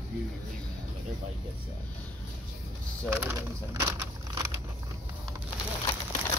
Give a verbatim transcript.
really, really man. Like everybody gets that. So everyone's like,